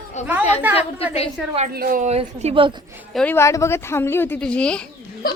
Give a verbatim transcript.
ती बघ एवढी वाट बघत थांबली होती तुझी.